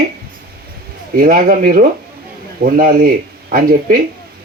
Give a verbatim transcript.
ఇలాగ మీరు ఉండాలి అని చెప్పి